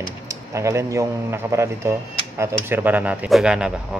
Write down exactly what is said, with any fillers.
Tanggalin yung nakapara dito at obserbaran natin. Gagana ba?